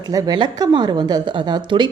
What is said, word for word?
விளக்கமாறு வந்து அதாவது துடை